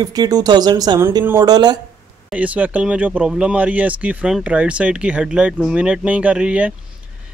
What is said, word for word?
Fifty two thousand seventeen model है। इस vehicle में जो प्रॉब्लम आ रही है, इसकी फ्रंट राइट साइड की हेडलाइट लुमिनेट नहीं कर रही है।